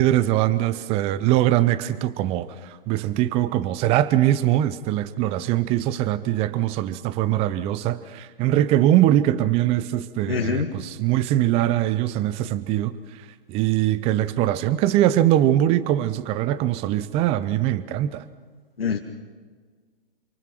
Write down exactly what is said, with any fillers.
líderes de bandas eh, logran éxito como Vicentico, como Cerati mismo, este, la exploración que hizo Cerati ya como solista fue maravillosa. Enrique Bunbury, que también es este, Ujú. pues, muy similar a ellos en ese sentido, y que la exploración que sigue haciendo Bunbury como, en su carrera como solista a mí me encanta. Mm.